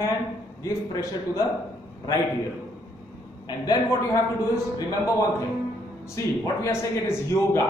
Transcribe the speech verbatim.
hand gives pressure to the right ear. And then what you have to do is remember one thing. See, what we are saying, it is yoga.